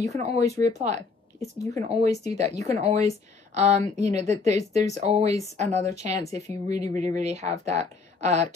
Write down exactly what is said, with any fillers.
you can always reapply. It's, you can always do that. You can always, um, you know, that there's, there's always another chance if you really, really, really have that, uh,